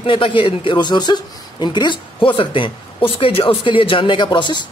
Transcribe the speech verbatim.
कितने तक ये रिसोर्सेज इंक्रीज हो सकते हैं, उसके उसके लिए जानने का प्रोसेस